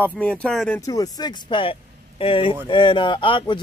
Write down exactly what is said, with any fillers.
off me and turned into a six pack, and and uh, Aqua